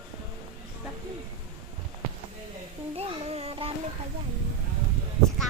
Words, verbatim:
Hindi, marami pa yan. Saka